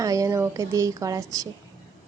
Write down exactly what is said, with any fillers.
ওই জন্য ওকে দিয়েই করাচ্ছি।